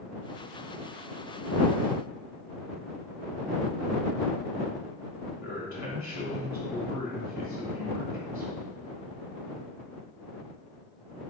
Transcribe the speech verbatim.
There are ten shillings over in case of emergency.